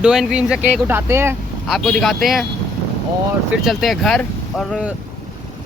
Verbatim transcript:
Dough and cream से cake उठाते हैं, आपको दिखाते हैं और फिर चलते हैं घर। और